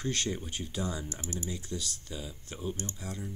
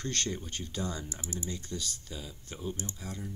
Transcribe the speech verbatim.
appreciate what you've done. I'm going to make this the, the oatmeal pattern.